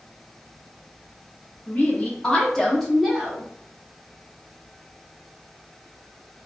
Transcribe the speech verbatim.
Really, I don't know.